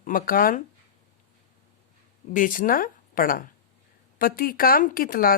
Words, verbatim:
मकान बेचना पड़ा। पति काम की तलाश